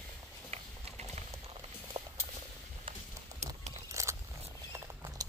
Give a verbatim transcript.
(no speech)